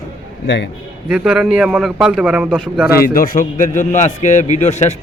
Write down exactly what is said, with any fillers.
দেখেন যেহেতু এরা নিয়ে মনে পালতে পারে আমার দর্শক যারা আছে, দর্শকদের জন্য আজকে ভিডিও শেষ